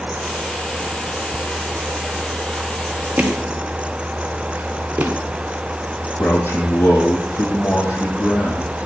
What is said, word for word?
Crouching low to the marshy grass.